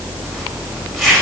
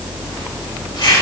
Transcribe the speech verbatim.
(no speech)